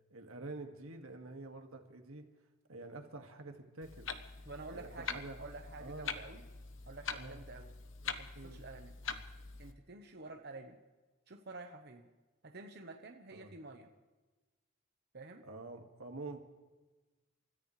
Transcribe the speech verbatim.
الارانب دي، لان هي برضك دي يعني اكتر حاجه تتاكل. وانا اقول لك حاجه اقول لك حاجه جامده قوي اقول لك حاجه جامده قوي ما تبصش الارانب، انت تمشي ورا الارانب تشوفها رايحه فين، هتمشي المكان هي فيه ميه، فاهم؟ اه ممكن